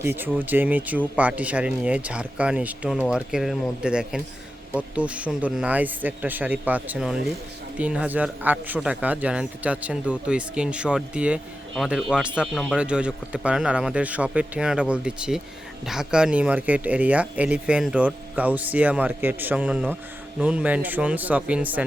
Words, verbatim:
কিছু জেমিচু পাটি শাড়ি নিয়ে ঝাড়খান স্টোন ওয়ার্কের মধ্যে দেখেন কত সুন্দর নাইস একটা শাড়ি পাচ্ছেন অনলি তিন হাজার আটশো টাকা। জানাতে চাচ্ছেন দ্রুত স্ক্রিনশট দিয়ে আমাদের হোয়াটসঅ্যাপ নম্বরে যোগাযোগ করতে পারেন। আর আমাদের শপের ঠিকানাটা বলে দিচ্ছি, Dhaka new market area, elephant road, Gausia market সংলগ্ন নুন ম্যানশন শপিং সেন্টার।